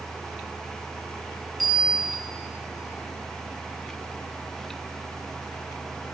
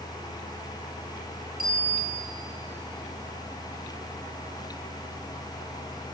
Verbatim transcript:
(no speech)